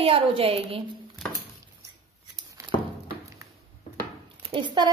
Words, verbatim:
तैयार हो जाएगी। इस तरह